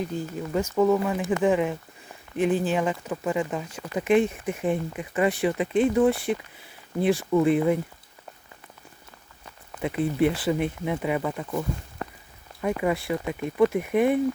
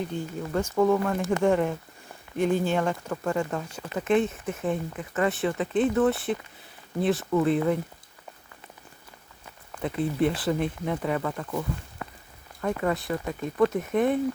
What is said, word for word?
без поломаних дерев і лінії електропередач. Отаких тихеньких. Краще отакий дощик, ніж ливень. Такий бешений, не треба такого. Хай краще отакий. Потихеньку.